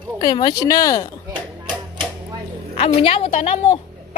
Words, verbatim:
cái mới xin nữa anh muốn nhau một tờ năm mua